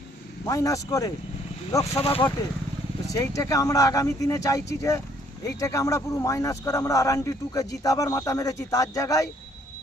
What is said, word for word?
Minus করে লোকসভা ঘটে, তো সেইটাকে আমরা আগামী দিনে চাইছি যে এইটাকে আমরা পুরো মাইনাস করে আমরা আর এন ডি টুকে জিতাবার মাথা মেরেছি। তার জায়গায়